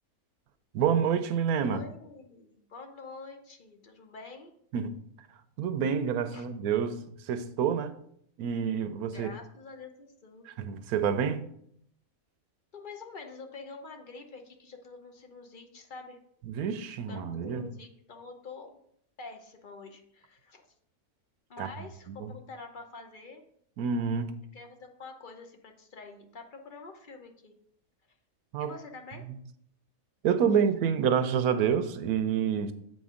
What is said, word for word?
Boa noite, Milena. Oi, boa noite, tudo bem? Tudo bem, graças a Deus. Sextou, né? E você, Graças a Deus estou. você tá bem? Tô mais ou menos, eu peguei uma gripe aqui que já tá dando sinusite, sabe? Vixe, Dando Maria. sinusite, então eu tô péssima hoje. Mas, Caramba. como não tem nada pra fazer, Hum, eu queria fazer alguma coisa assim pra distrair. Tá procurando um filme aqui. E rapaz. você tá bem? Eu tô bem, sim, graças a Deus. E